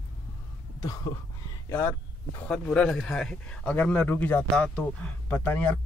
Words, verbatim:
तो यार बहुत बुरा लग रहा है। अगर मैं रुक जाता तो पता नहीं यार